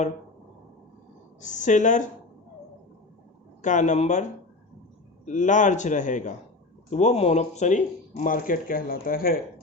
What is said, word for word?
और सेलर का number large रहेगा तो वो मोनोपोली मार्केट कहलाता है।